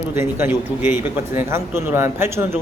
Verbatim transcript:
정도 되니까 요 두 개에 이백 와트 되니까 한국 돈으로 한 팔천 원 정도